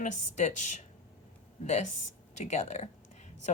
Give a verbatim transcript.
I'm going to stitch this together.